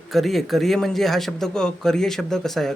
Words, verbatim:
करिये करिये म्हणजे हा शब्द करिये शब्द कसा आहे